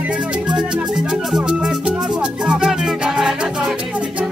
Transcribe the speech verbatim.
(no speech)